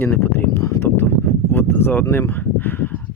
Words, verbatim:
не потрібно. Тобто от за одним